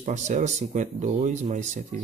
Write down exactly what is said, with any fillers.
parcelas, cinquenta e dois mais cento e